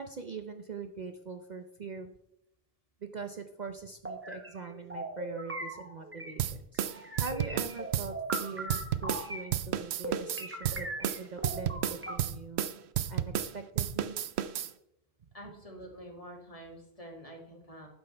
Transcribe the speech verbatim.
Sometimes I even feel grateful for fear because it forces me to examine my priorities and motivations. Have you ever felt fear push you into making a decision that ended up benefiting you unexpectedly? Absolutely, more times than I can count.